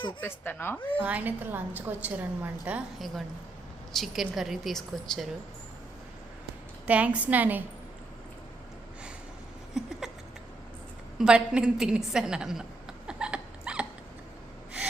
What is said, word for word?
చూపిస్తాను. ఆయన అయితే లంచ్కి వచ్చారనమాట. ఇగోండి చికెన్ కర్రీ తీసుకొచ్చారు. థ్యాంక్స్ నాని, బట్ నేను తినేసాను అన్న.